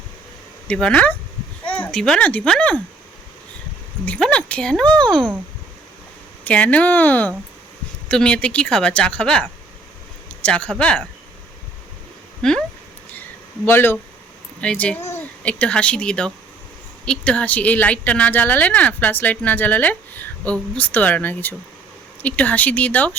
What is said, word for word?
দিবা না দিবা না দিবা না দিবা না কেন কেন তুমি এতে কি খাবা চা খাবা চা খাবা হুম বলো এই যে একটু হাসি দিয়ে দাও একটু হাসি এই লাইটটা না জ্বালালে না ফ্ল্যাশ লাইট না জ্বালালে ও বুঝতে পারে না কিছু একটু হাসি দিয়ে দাও